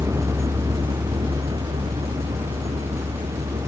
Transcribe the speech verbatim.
(no speech)